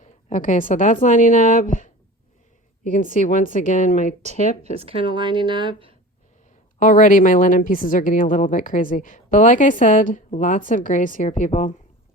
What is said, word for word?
Okay, so that's lining up. You can see once again my tip is kind of lining up. Already my linen pieces are getting a little bit crazy. But like I said, lots of grace here, people.